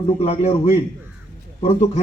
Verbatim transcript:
निवडणूक लागल्यावर होईल, परंतु